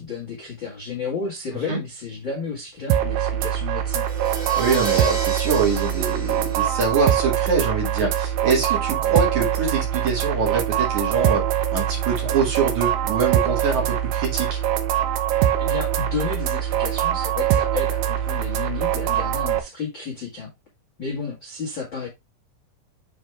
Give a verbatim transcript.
qui donne des critères généraux, c'est vrai, Mmh. mais c'est jamais aussi clair que l'explication de médecin. Oui, non, mais c'est sûr, ils ont des, des savoirs secrets, j'ai envie de dire. Est-ce que tu crois que plus d'explications rendrait peut-être les gens euh, un petit peu trop sûrs d'eux, ou même au contraire un peu plus critiques? Eh bien, donner des explications, c'est vrai que ça aide à comprendre les limites et à garder un esprit critique, hein. Mais bon, si ça paraît